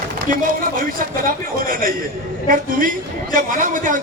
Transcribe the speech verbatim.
किंवा भविष्यात कदापि होणार नाहीये. तर तुम्ही ज्या मनामध्ये